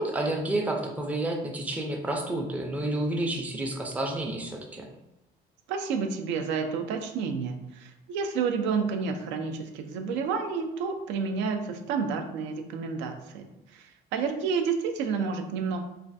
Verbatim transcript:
Аллергия как-то повлияет на течение простуды, ну или увеличить риск осложнений все-таки? Спасибо тебе за это уточнение. Если у ребенка нет хронических заболеваний, то применяются стандартные рекомендации. Аллергия действительно может немного